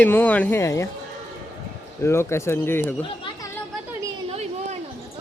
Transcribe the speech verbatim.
મોહન હે અહીંયા લોકેશન જોઈ શકો.